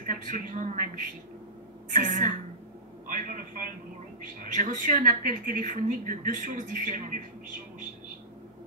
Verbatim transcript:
C'est absolument magnifique. C'est euh... ça. J'ai reçu un appel téléphonique de deux sources différentes.